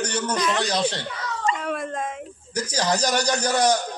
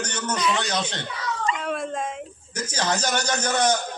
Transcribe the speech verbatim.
জন্য সবাই আসেন দেখছি হাজার হাজার যারা